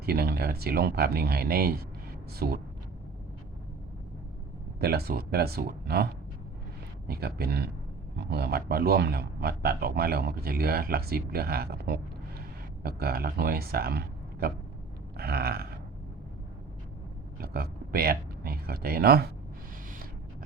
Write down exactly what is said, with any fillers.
ที่หนึ่งแล้วสิลงภาพนิ่งให้ในสูตรแต่ละสูตรแต่ละสูตรเนาะนี่ก็เป็นเมื่อมัดมาร่วมแล้วมาตัดออกมาแล้วมันก็จะเหลือหลักสิบเหลือห้ากับหกแล้วก็หลักหน่วยสามกับห้าแล้วก็แปดนี่เข้าใจเนาะ